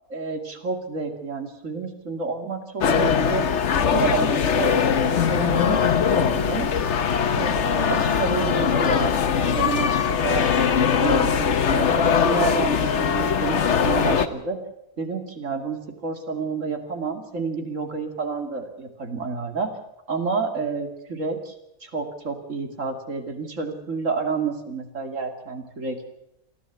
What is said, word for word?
Ee, çok zevkli yani suyun üstünde olmak çok zevkli. Dedim ki ya bunu spor salonunda yapamam. Senin gibi yogayı falan da yaparım ara ara. Ama e, kürek çok çok iyi tavsiye ederim. Şöyle suyla aran nasıl mesela yerken kürek